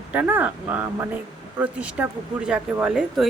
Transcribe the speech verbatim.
একটা না মানে প্রতিষ্ঠা পুকুর যাকে বলে, তো